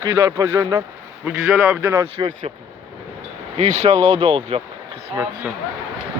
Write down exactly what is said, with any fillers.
Kıyılar Pazarı'ndan bu güzel abiden alışveriş yapın. İnşallah o da olacak kısmetse.